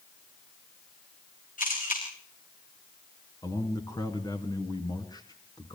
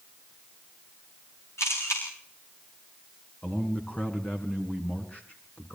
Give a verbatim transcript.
Along the crowded avenue we marched,